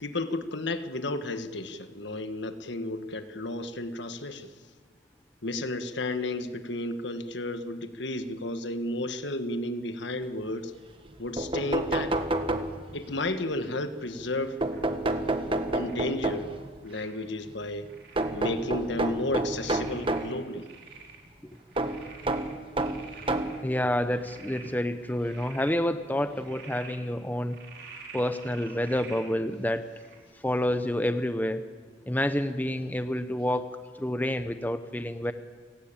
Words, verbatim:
People could connect without hesitation, knowing nothing would get lost in translation. Misunderstandings between cultures would decrease because the emotional meaning behind words would stay intact. It might even help preserve endangered languages by making them more accessible globally. Yeah, that's that's very true. You know, have you ever thought about having your own personal weather bubble that follows you everywhere? Imagine being able to walk through rain without feeling wet,